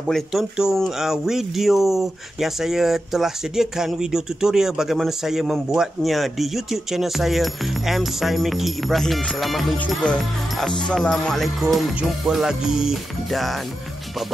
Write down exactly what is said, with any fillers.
Boleh tonton uh, video yang saya telah sediakan, video tutorial bagaimana saya membuatnya di YouTube channel saya, M. Saimeki Ibrahim. Selamat mencuba. Assalamualaikum, jumpa lagi dan bye-bye.